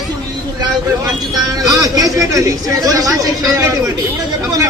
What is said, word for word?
Case పెట్టండి.